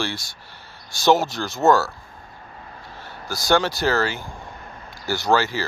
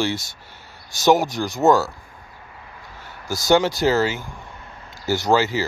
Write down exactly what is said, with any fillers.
Israelis soldiers were. The cemetery is right here.